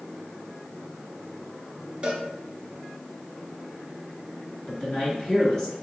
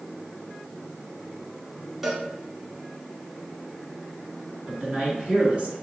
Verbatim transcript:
But the knight peerless